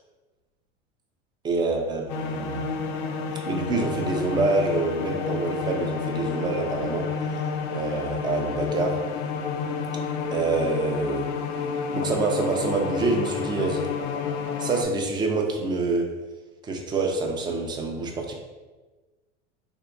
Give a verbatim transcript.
Et, euh, et du coup, ils ont fait des hommages, euh, même pour Wolfram, ils ont fait des hommages apparemment euh, à Aboubacar. Euh, donc ça m'a ça m'a ça m'a bougé, je me suis dit, euh, ça c'est des sujets moi qui me que je tu vois, ça me ça me, ça me bouge particulièrement.